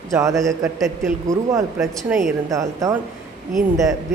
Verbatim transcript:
ஜாதக கட்டத்தில் குருவால் பிரச்சனை இருந்தால்தான் இந்த